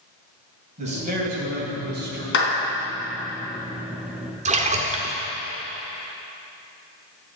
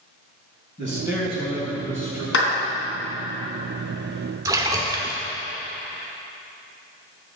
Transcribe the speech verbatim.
The stairs were destroyed.